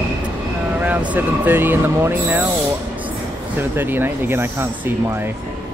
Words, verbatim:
Uh, around seven thirty in the morning now, or seven thirty and eight. Again, I can't see my